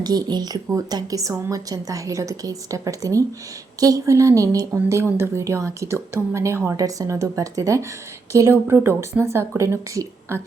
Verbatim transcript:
ಹಾಗೆ ಎಲ್ರಿಗೂ thank you so much ಅಂತ ಹೇಳೋದಕ್ಕೆ ಇಷ್ಟಪಡ್ತೀನಿ. ಕೇವಲ ನಿನ್ನೆ ಒಂದೇ ಒಂದು ವಿಡಿಯೋ ಹಾಕಿದ್ದು ತುಂಬಾ ಆರ್ಡರ್ಸ್ ಅನ್ನೋದು ಬರ್ತಿದೆ. ಕೆಲವೊಬ್ಬರು ಡೌಟ್ಸ್ನ ಸಹ ಕೂಡ ಕ್ಲಿ